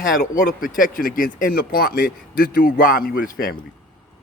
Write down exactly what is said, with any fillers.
had an order of protection against in the apartment. This dude robbed me with his family.